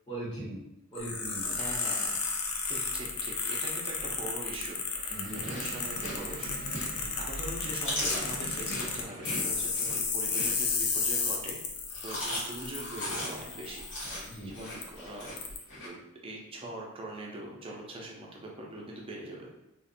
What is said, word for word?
Polythene, পলিথিনের মধ্যে। হ্যাঁ, হ্যাঁ। ঠিক, ঠিক, ঠিক। এটা কিন্তু একটা বড় ইস্যু। জি। এটার সঙ্গে একটা বড় ইস্যু। আরো যে সমস্যাটা আমাদের ফেস করতে হবে সেটা হচ্ছে ধরুন পরিবেশের যদি বিপর্যয় ঘটে তো দুর্যোগ অনেক বেশি। যেমন আহ এই ঝড়, টর্নেডো, জলোচ্ছ্বাসের মতো ব্যাপারগুলো কিন্তু বেড়ে যাবে।